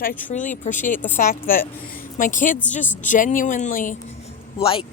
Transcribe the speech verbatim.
I truly appreciate the fact that my kids just genuinely like